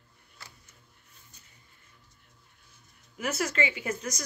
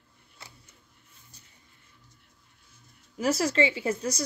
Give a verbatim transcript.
This is great because this is